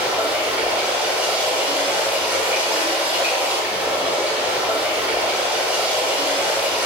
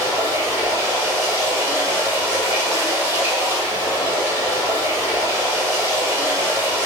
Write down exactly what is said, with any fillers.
(no speech)